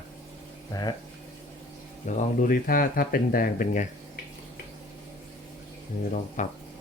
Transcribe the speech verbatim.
นะฮะเดี๋ยวลองดูดิถ้าถ้าเป็นแดงเป็นไงลองปรับ